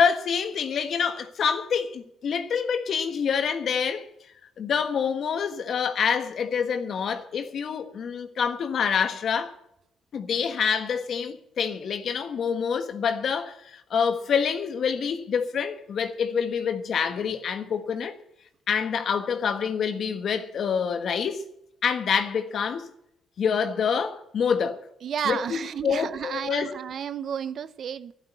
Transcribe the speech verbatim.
the same thing, like, you know, something little bit change here and there. The momos, uh, as it is in north, if you mm, come to Maharashtra, they have the same thing, like, you know, momos, but the uh, fillings will be different. With it will be with jaggery and coconut, and the outer covering will be with uh, rice, and that becomes here the modak, which Yeah, is so yeah, I am famous. I am going to say